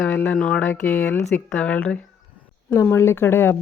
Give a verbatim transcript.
ಅವೆಲ್ಲ ನೋಡೋಕ್ಕೆ ಎಲ್ಲಿ ಸಿಗ್ತಾವೆ ಹೇಳ್ರಿ. ನಮ್ಮ ಹಳ್ಳಿ ಕಡೆ ಹಬ್ಬ